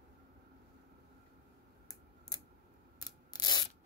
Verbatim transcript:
(no speech)